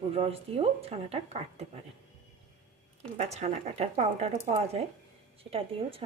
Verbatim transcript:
রস দিয়েও ছানাটা কাটতে পারেন, কিংবা ছানা কাটার পাউডারও পাওয়া যায়, সেটা দিয়েও